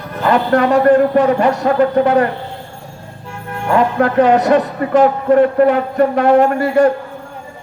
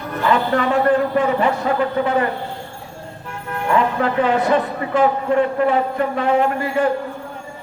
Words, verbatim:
আপনি আমাদের উপর ভরসা করতে পারেন। আপনাকে অস্বস্তিকর করে তোলার জন্য আওয়ামী লীগের